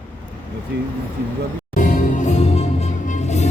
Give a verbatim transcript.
C'est une